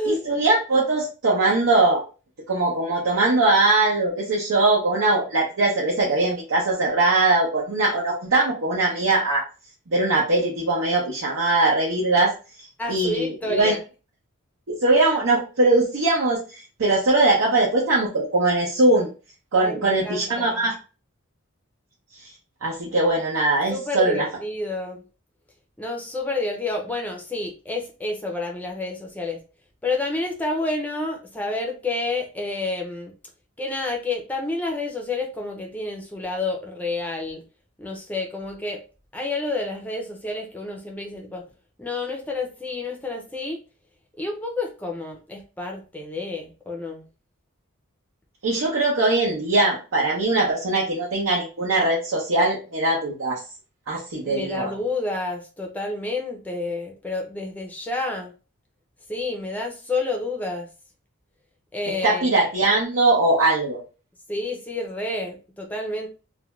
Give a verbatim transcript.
Y subía fotos tomando, como, como tomando algo, qué sé yo, con una latita de cerveza que había en mi casa cerrada, o con una, o nos juntábamos con una amiga a ver una peli tipo medio pijamada, re virgas. Ah, y, y bueno, y subíamos, nos producíamos, pero solo de acá para después estábamos como en el Zoom, con, Ay, con el pijama más. Así que bueno, nada, es súper solo divertido. Una... No, súper divertido. Bueno, sí, es eso para mí las redes sociales. Pero también está bueno saber que, eh, que nada, que también las redes sociales como que tienen su lado real. No sé, como que hay algo de las redes sociales que uno siempre dice, tipo, no, no es tan así, no es tan así. Y un poco es como, es parte de, ¿o no? Y yo creo que hoy en día, para mí, una persona que no tenga ninguna red social me da dudas. Así te digo. Me da dudas, totalmente. Pero desde ya... Sí, me da solo dudas. Eh, ¿Está pirateando o algo? Sí, sí, re, totalmente.